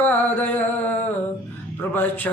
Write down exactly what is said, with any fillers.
प्रपच्छ